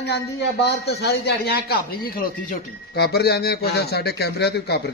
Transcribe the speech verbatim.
ਜਾਂਦੀ ਆ ਬਾਹਰ ਤੇ ਸਾਰੀ ਦਿਹਾੜੀਆਂ ਘਾਬਰੀ ਜੀ ਖਲੋਤੀ ਛੋਟੀ ਕਾਬਰ ਜਾਂਦੇ ਕੁਝ ਸਾਡੇ ਕੈਮਰਿਆਂ ਤੇ ਕਾਬਰ